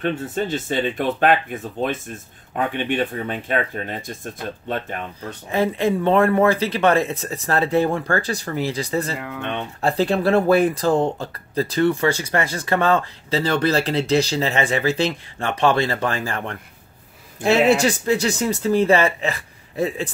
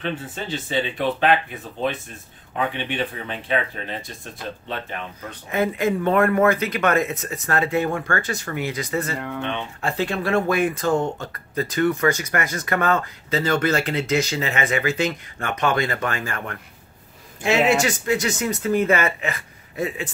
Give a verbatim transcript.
Crimson Sin just said, it goes back because the voices aren't going to be there for your main character, and that's just such a letdown, personally. And and more and more I think about it, it's it's not a day one purchase for me. It just isn't. No. no. I think I'm going to wait until uh, the two first expansions come out. Then there'll be like an edition that has everything, and I'll probably end up buying that one. And yeah. it just it just seems to me that uh, it, it's